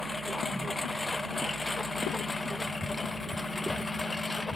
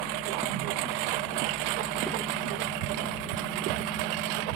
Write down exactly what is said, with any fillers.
(no speech)